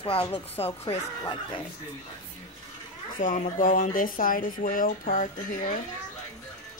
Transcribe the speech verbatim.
That's why I look so crisp like that. So I'm going to go on this side as well, part the hair.